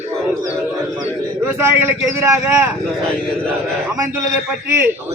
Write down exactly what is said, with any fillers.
விவசாயிகளுக்கு எதிராக அமைந்துள்ளதை பற்றி